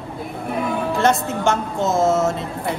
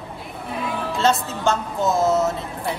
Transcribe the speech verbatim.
Last timbang ko, ninety-five